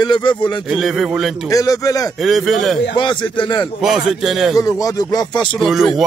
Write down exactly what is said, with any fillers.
Élevez vos lentours. Élevez vos lentours. Élevez-les. Élevez-les. Force éternelle. Force éternelle. Que le roi de gloire fasse notre